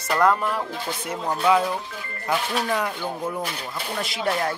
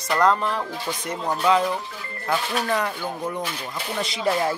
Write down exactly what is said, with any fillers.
salama, uko sehemu ambayo hakuna longolongo, hakuna shida ya